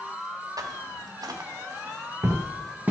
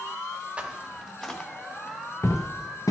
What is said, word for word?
(no speech)